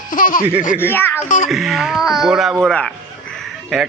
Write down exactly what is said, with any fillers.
Ya Allah. Bora bora.